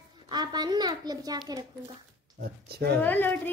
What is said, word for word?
आप आने मैं आपके लिए बचा के रखूंगा। अच्छा।